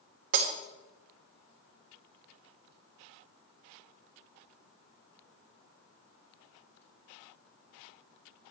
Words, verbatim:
(no speech)